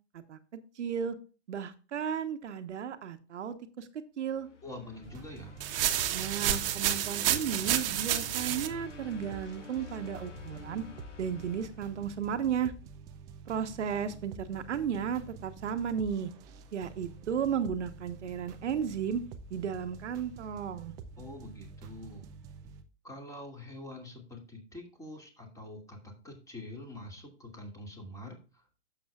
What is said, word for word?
kata kecil, bahkan kadal atau tikus kecil. Wah, banyak juga ya. Nah, kemampuan ini biasanya tergantung pada ukuran dan jenis kantong semarnya. Proses pencernaannya tetap sama nih, yaitu menggunakan cairan enzim di dalam kantong. Oh, begitu. Kalau hewan seperti tikus atau katak kecil masuk ke kantong semar,